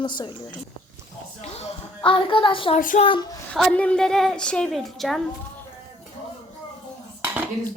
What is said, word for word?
söylüyorum. Arkadaşlar şu an annemlere şey vereceğim.